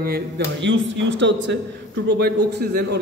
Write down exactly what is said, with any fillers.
দেখো ইউজ ইউজটা হচ্ছে to provide oxygen